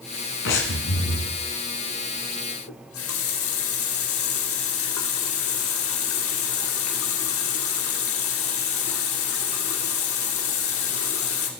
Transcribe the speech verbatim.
(no speech)